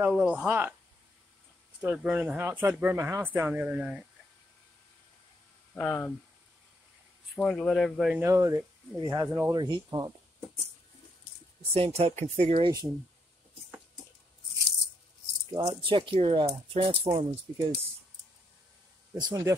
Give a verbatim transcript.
Got a little hot. Started burning the house. Tried to burn my house down the other night. Um, just wanted to let everybody know that maybe has an older heat pump. The same type configuration. Go out and check your uh, transformers, because this one definitely